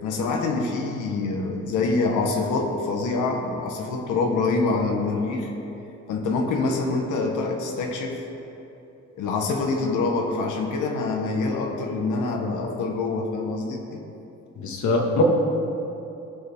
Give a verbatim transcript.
أنا سمعت إن في زي عاصفات فظيعة، عاصفات تراب رهيبة على المريخ. فأنت ممكن مثلا وأنت طالع تستكشف العاصفة دي تضربك، فعشان كده أنا ميال أكتر إن أنا أفضل جوه. فاهم قصدي؟ بس